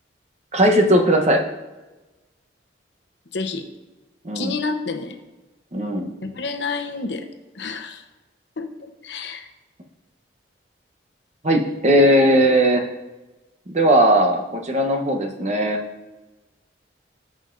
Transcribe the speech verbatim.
解説をください。ぜひ。うん、気になってね。うん、眠れないんで。はい。えー、では、こちらの方ですね。